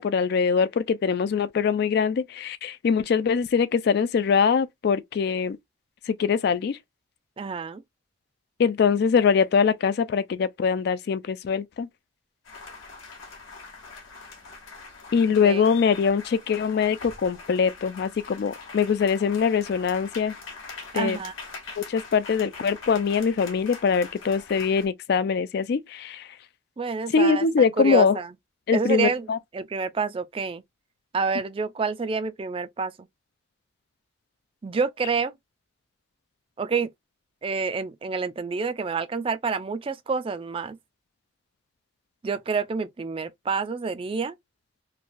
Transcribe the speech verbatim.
por alrededor porque tenemos una perra muy grande y muchas veces tiene que estar encerrada porque se quiere salir. Ajá. Entonces cerraría toda la casa para que ella pueda andar siempre suelta. Y luego Ok. me haría un chequeo médico completo, así como me gustaría hacerme una resonancia de Ajá. muchas partes del cuerpo, a mí y a mi familia, para ver que todo esté bien, exámenes y así. Bueno, Sí, está, eso está sería como curiosa. el Ese sería primer el, paso. el primer paso, ok. A ver, yo, ¿cuál sería mi primer paso? Yo creo, ok, eh, en, en el entendido de que me va a alcanzar para muchas cosas más. Yo creo que mi primer paso sería